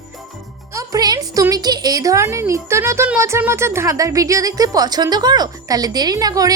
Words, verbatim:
তো ফ্রেন্ডস, তুমি কি এই ধরনের নিত্য নতুন মজার মজার ধাঁধার ভিডিও দেখতে পছন্দ করো? তাহলে দেরি না করে